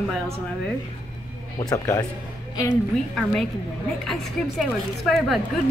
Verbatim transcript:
Miles on my way. What's up, guys? And we are making the Nick ice cream sandwich inspired by good